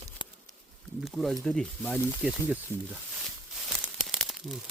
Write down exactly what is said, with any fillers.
미꾸라지들이 많이 있게 생겼습니다.